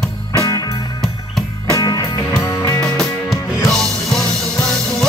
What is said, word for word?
(no speech)